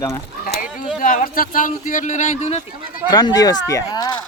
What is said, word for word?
તમે વરસાદ ચાલુ થયો એટલે રાંધ્યું નથી ત્રણ દિવસ થયા.